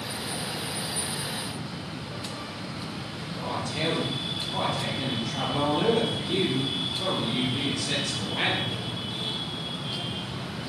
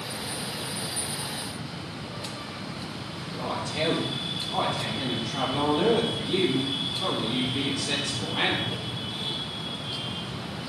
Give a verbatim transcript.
I tell you, I'd take any trouble on earth for you. Probably you'd be a sensible animal.